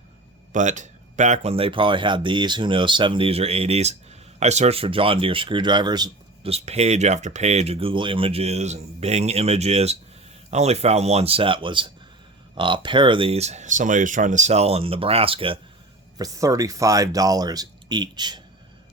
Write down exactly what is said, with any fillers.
But back when they probably had these, who knows, seventies or eighties, I searched for John Deere screwdrivers, just page after page of Google Images and Bing Images. I only found one set, was a pair of these somebody was trying to sell in Nebraska for thirty-five dollars each.